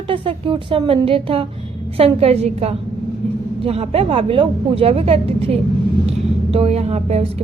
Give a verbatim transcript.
छोटा सा क्यूट सा मंदिर था शंकर जी का, जहाँ पे भाभी लोग पूजा भी करती थी। तो यहाँ पे उसके